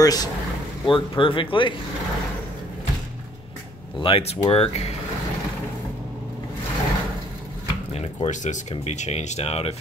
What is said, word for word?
Work perfectly. Lights work. And of course this can be changed out if